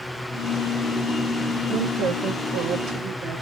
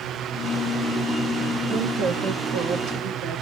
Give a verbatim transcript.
Perfect for what you guys